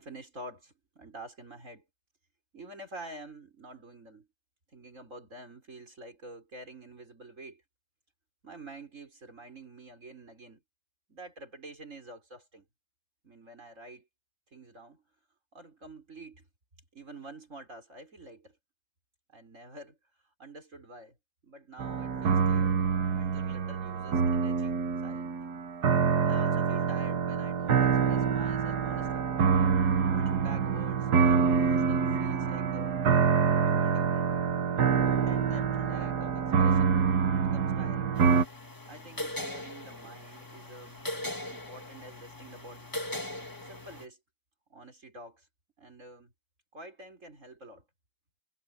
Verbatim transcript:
unfinished thoughts and tasks in my head, even if I am not doing them. Thinking about them feels like uh, carrying invisible weight. My mind keeps reminding me again and again that repetition is exhausting. I mean, when I write things down or complete even one small task, I feel lighter. I never understood why, but now it feels clear. Mental clutter uses energy silently. I also feel tired when I don't express myself honestly. Holding back words when emotional feels like uh, holding breath. Over time, that lack of expression becomes tiring. I think clearing the mind is uh, just as important as resting the body. Simple list, honesty talks, and um quiet time can help a lot.